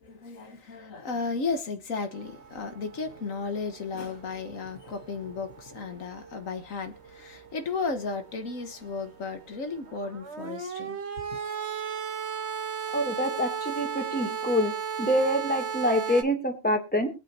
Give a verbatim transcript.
Uh, yes, exactly. Uh, they kept knowledge alive by uh, copying books and uh, uh, by hand. It was uh, tedious work, but really important for history. Oh, that's actually pretty cool. They were like librarians of back then.